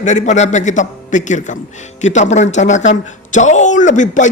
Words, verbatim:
daripada apa yang kita pikirkan. Kita merencanakan jauh lebih banyak